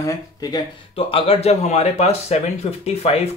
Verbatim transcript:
है, ठीक है। तो अगर जब हमारे पास सेवन फिफ्टी फाइव